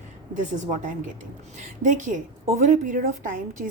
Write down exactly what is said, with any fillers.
This is what I am getting. देखिए over a period of time cheese